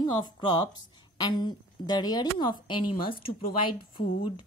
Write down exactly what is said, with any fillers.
of crops and the rearing of animals to provide food,